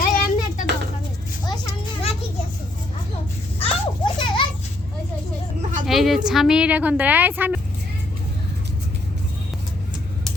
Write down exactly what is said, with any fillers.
এই এমনি একটা দরকার নেই ওই সামনে না ঠিক আছে আসো আও ওই সাইড ওই সাইড এই যে ছামির এখন দাঁড়ায় ছামি